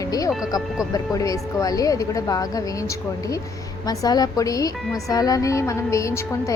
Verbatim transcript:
అండి ఒక కప్పు కొబ్బరి పొడి వేసుకోవాలి. అది కూడా బాగా వేయించుకోండి. మసాలా పొడి మసాలాని మనం వేయించుకొని